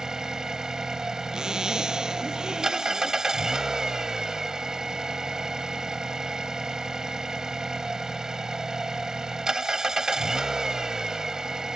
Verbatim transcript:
(no speech)